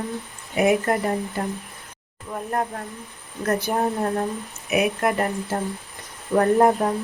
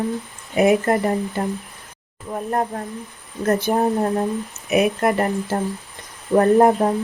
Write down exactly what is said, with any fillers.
ఏకదంతం వల్లభం గజాననం ఏకదంతం వల్లభం